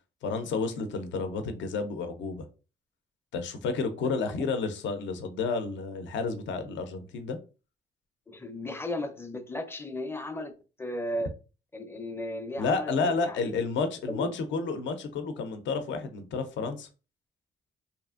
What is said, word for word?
فرنسا وصلت لضربات الجزاء بأعجوبة. انت شو فاكر الكرة الأخيرة اللي ص- اللي صدها ال- الحارس بتاع الأرجنتين ده؟ دي حاجه ما تثبتلكش ان هي عملت آه، ان ان إن هي لا عملت لا لا ال- يعني. الماتش الماتش كله الماتش كله كان من طرف واحد، من طرف فرنسا.